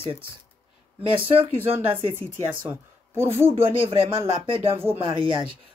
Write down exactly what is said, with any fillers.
Mes sœurs qui sont dans cette situation, pour vous donner vraiment la paix dans vos mariages,